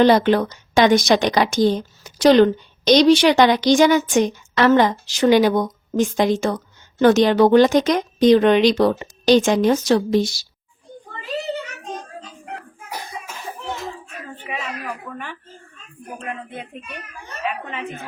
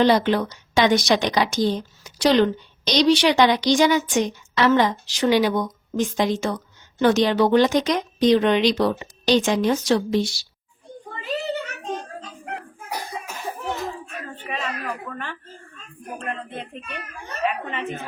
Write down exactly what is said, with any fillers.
লাগলো তাদের সাথে কাটিয়ে। চলুন এই বিষয়ে তারা কি জানাচ্ছে আমরা শুনে নেব বিস্তারিত। নদিয়ার বগুলা থেকে ব্যুরো রিপোর্ট, এইচআর নিউজ চব্বিশ। নমস্কার, আমি অপর্ণা, বগুলা নদিয়া থেকে। এখন আছি